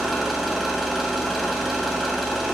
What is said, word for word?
(no speech)